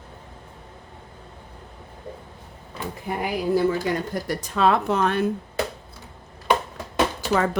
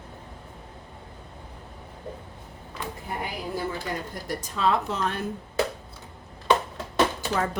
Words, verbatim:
Okay, and then we're going to put the top on to our